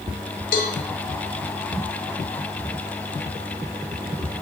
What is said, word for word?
(no speech)